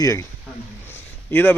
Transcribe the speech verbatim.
ਹੈਗੀ ਇਹਦਾ